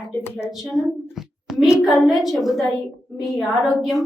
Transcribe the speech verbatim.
RTV health channel మీ కళ్ళే చెబుతాయి మీ ఆరోగ్యం